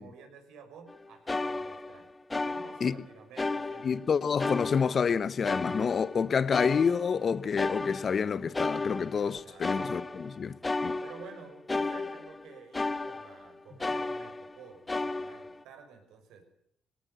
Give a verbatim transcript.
Y, y todos conocemos a alguien así además, ¿no? O, o que ha caído o que, o que sabía en lo que estaba. Creo que todos tenemos algo conocido, ¿no? Pero bueno, José, tengo que ir por la comida que me tocó cenar tarde, entonces